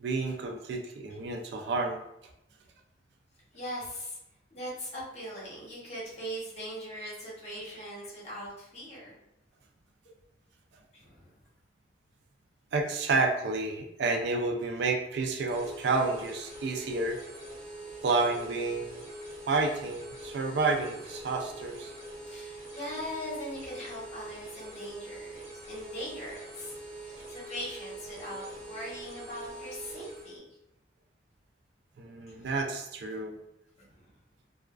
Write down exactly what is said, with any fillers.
being completely immune to harm. Yes, that's appealing. You could face dangerous situations without fear. Exactly, and it would be make physical challenges easier, climbing, fighting, surviving disasters. Yes, and you could help others in dangerous, in dangerous situations without worrying about your safety. Mm, that's true.